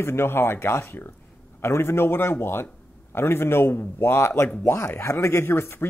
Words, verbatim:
don't even know how I got here. I don't even know what I want. I don't even know why, like why? How did I get here with three